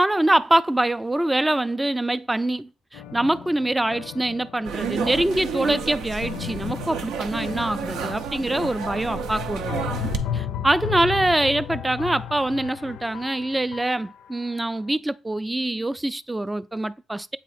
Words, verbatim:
ஆனா வந்து அப்பாவுக்கு பயம். ஒரு வேளை வந்து இந்த மாரி பண்ணி, நமக்கும் இந்த மாரி ஆயிடுச்சுன்னா என்ன பண்றது? நெருங்கிய தோழருக்கே அப்படி ஆயிடுச்சு. நமக்கும் அப்படி பண்ணா என்ன ஆகுறது? அப்படிங்கிற ஒரு பயம் அப்பாவுக்கு ஒரு பக்கம். அதனால என்ன பண்ணிட்டாங்க, அப்பா வந்து என்ன சொல்ட்டாங்க, "இல்ல, இல்ல ம் நான் உங்க வீட்ல போயி யோசிச்சுட்டு வரோம். இப்ப மட்டும் ஃபர்ஸ்ட்